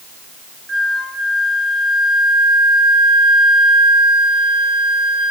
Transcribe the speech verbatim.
(no speech)